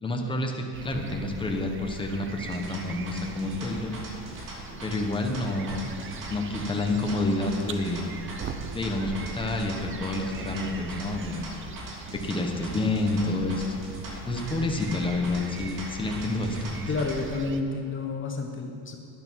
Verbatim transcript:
Lo más probable es que, claro, tengas prioridad por ser una persona tan famosa como soy yo, pero igual no, no quita la incomodidad de, de ir a un hospital y hacer todos los trámites, ¿no? De, de que ya estés bien y todo eso. Entonces, pobrecita, la verdad, sí, sí la entiendo bastante. Claro, yo también entiendo bastante.